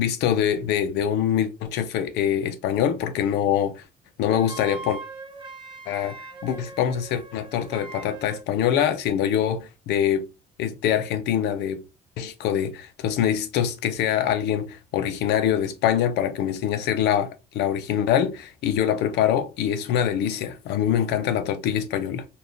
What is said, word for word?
visto de, de, de un mismo chef eh, español, porque no, no me gustaría poner, ah, pues, vamos a hacer una torta de patata española, siendo yo de, es de Argentina, de México, de, entonces necesito que sea alguien originario de España para que me enseñe a hacer la, la original y yo la preparo y es una delicia. A mí me encanta la tortilla española.